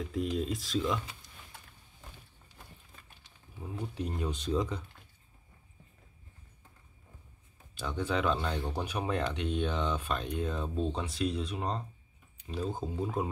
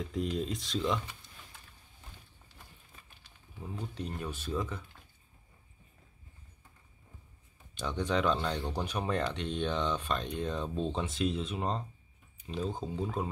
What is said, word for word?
Tì ít sữa, muốn bút tì nhiều sữa cơ. Ở cái giai đoạn này của con chó mẹ thì phải bù canxi cho chúng nó, nếu không muốn con